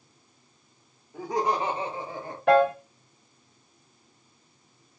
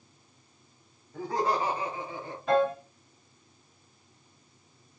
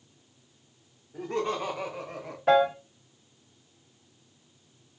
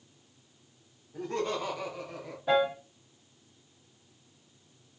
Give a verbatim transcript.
(no speech)